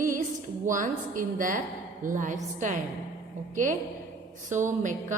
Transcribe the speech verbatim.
least once in their lifetime. Okay, so Mecca